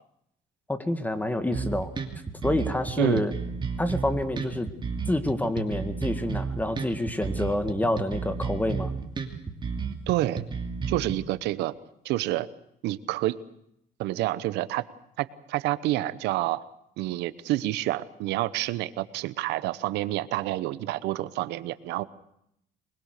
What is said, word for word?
哦，听起来蛮有意思的哦。所以它是、嗯、它是方便面，就是自助方便面，你自己去拿，然后自己去选择你要的那个口味吗？对，就是一个这个，就是你可以怎么讲？就是他他他家店叫你自己选，你要吃哪个品牌的方便面，大概有一百多种方便面，然后